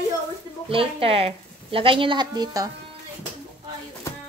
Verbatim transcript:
Later. Lagay nyo lahat dito.